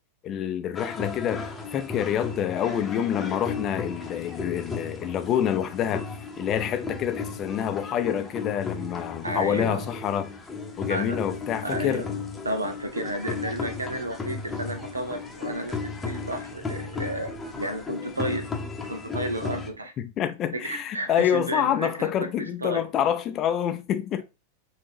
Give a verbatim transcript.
ال الرحلة كده فاكر ياض أول يوم لمّا رُحنا ال ال اللاجونة لوحدها، اللي هي الحتة كده تحس إنها بحيرة كده لمّا حواليها صحرا وجميلة وبتاع، فاكر؟ طبعًا فاكرها، ده ده المكان الوحيد اللي أنا يعتبر أنا نزلت فيه البحر آآ يعني كنت طاير، كنت طاير الأرض تحت أيوه عشان صح، أنا افتكرت إن أنت ما بتعرفش تعوم.